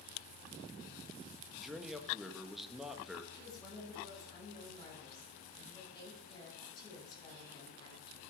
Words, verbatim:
The journey up the river was not very. He was one of the world's unknown brothers, and with eight pair of tears running in front.